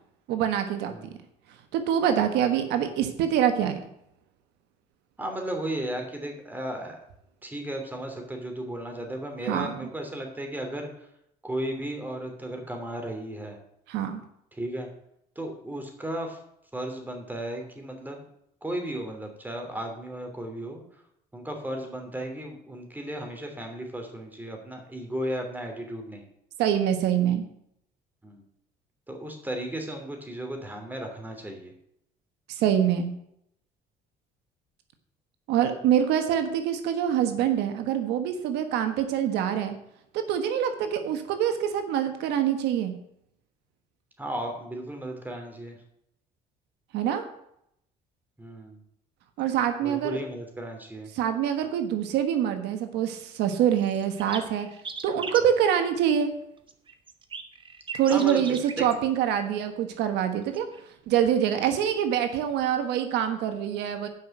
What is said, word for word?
वो बना के जाती है। तो तू बता कि अभी अभी इस पे तेरा क्या है? हाँ मतलब वही है यार कि देख अ, ठीक है, अब समझ सकते हो जो तू बोलना चाहता है, पर मेरा मेरे हाँ। को ऐसा लगता है कि अगर कोई भी औरत अगर कमा रही है, हाँ। ठीक है, तो उसका फ- फर्ज बनता है कि मतलब कोई भी हो, मतलब चाहे आदमी हो या कोई भी हो, उनका फर्ज बनता है कि उनके लिए हमेशा फैमिली फर्स्ट होनी चाहिए, अपना ईगो या अपना एटीट्यूड नहीं। सही में, सही में। हम्म, तो उस तरीके से उनको चीज़ों को ध्यान में रखना चाहिए। सही में। और मेरे को ऐसा लगता है कि उसका जो हस्बैंड है, अगर वो भी सुबह काम पे चल जा रहा है, तो तुझे नहीं लगता कि उसको भी उसके साथ मदद करानी चाहिए? हाँ और बिल्कुल मदद करानी चाहिए। है ना? हम्म। और साथ में बिल्कुल अगर ही मदद करानी चाहिए। साथ में अगर कोई दूसरे भी मर्द हैं, सपोज ससुर है या सास है, तो उनको भी करानी चाहिए। थोड़ी हाँ थोड़ी मतलब जैसे देख देख चॉपिंग करा दिया, कुछ करवा दिया, तो क्या जल्दी हो जाएगा। ऐसे नहीं कि बैठे हुए हैं और वही काम कर रही है, वही